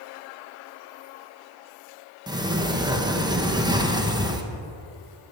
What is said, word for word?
(no speech)